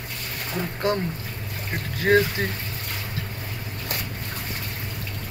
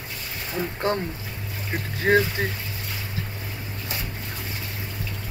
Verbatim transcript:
will come with G S T